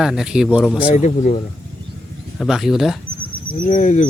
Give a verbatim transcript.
নাকি বড় মাছ? বাকিগুলা